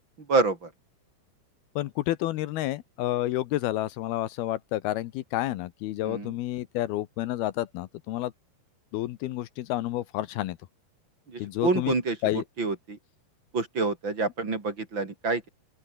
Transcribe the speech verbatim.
बरोबर. पण कुठे तो निर्णय अ, योग्य झाला असं मला असं वाटतं. कारण की काय आहे ना, की जेव्हा हं. तुम्ही त्या रोपवेनं जातात ना, तर तुम्हाला दोन तीन गोष्टींचा अनुभव फार छान येतो, की जशी जो तुम्ही कोणकोणती अशी पायी गोष्टी होती गोष्टी होत्या, ज्या आपण बघितलं आणि काय केलं?